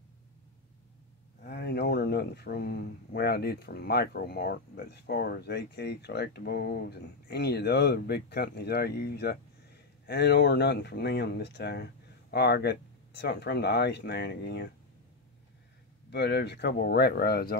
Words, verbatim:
I ain't ordered nothing from, well, I did from Micro-Mark, but as far as A K Collectibles and any of the other big companies I use, I, I ain't ordered nothing from them this time. Oh, I got something from the Iceman again. But there's a couple of rat rides on